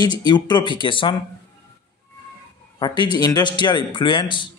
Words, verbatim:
is eutrophication? What is industrial effluents?